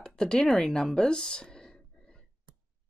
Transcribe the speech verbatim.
the Dennery numbers,